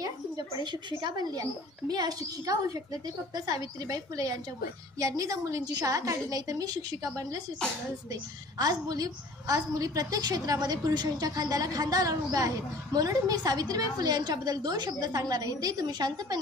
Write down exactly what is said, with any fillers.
तुमच्यापुढे शिक्षिका बनली आहे। मी आज शिक्षिका होऊ शकते ते फक्त सावित्रीबाई फुले यांच्यामुळे। यांनी जर मुलींची शाळा काढली नाही तर मी शिक्षिका बनलेच असते। आज मुली आज मुली प्रत्येक क्षेत्रामध्ये पुरुषांच्या खांद्याला खांदा लावून उभ्या आहेत। म्हणून मी सावित्रीबाई फुले यांच्याबद्दल दोन शब्द सांगणार आहे, ते तुम्ही शांतपणे